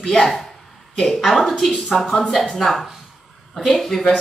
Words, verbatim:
P F. Okay, I want to teach some concepts now. Okay, with